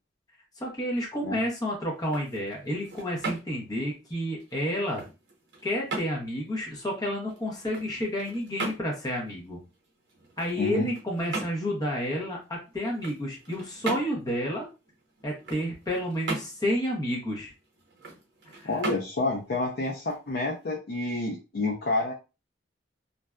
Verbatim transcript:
Só que eles começam a trocar uma ideia. Ele começa a entender que ela quer ter amigos, só que ela não consegue chegar em ninguém para ser amigo. Aí ele Uhum. começa a ajudar ela a ter amigos. E o sonho dela é ter pelo menos cem amigos. Olha só, então ela tem essa meta e, e o cara